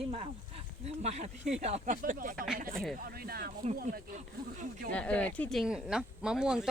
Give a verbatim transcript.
ที่มามาเที่ยวเออที่จริงเนาะมะม่วง